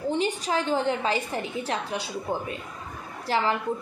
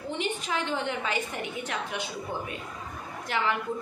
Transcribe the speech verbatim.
উনিশ ছয় দু হাজার বাইশ তারিখে যাত্রা শুরু করবে। জামালপুর